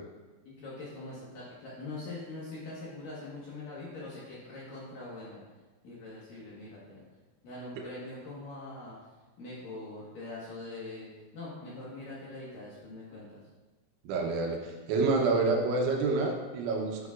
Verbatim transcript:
Y creo que es como esa táctica. No sé, no estoy tan segura, hace mucho me la vi, pero sé que es recontra buena. Y predecible, fíjate. Ganó un premio como a mejor pedazo de. No, mejor mira que la edita, después me cuentas. Dale, dale. Es más, la voy a voy a desayunar y la busco.